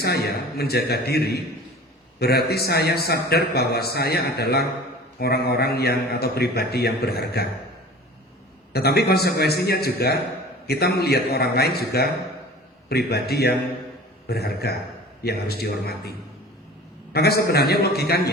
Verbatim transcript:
saya menjaga diri, berarti saya sadar bahwa saya adalah orang-orang yang atau pribadi yang berharga. Tetapi konsekuensinya juga kita melihat orang lain juga pribadi yang berharga, yang harus dihormati. Maka sebenarnya logikanya